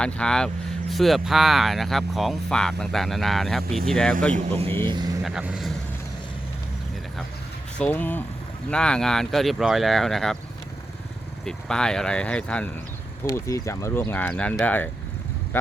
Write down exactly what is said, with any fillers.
ร้านค้าเสื้อผ้านะครับของฝากต่างๆนานานะครับปีที่แล้วก็อยู่ตรงนี้นะครับนี่นะครับซุ้มหน้างานก็เรียบร้อยแล้วนะครับติดป้ายอะไรให้ท่านผู้ที่จะมาร่วมงานนั้นได้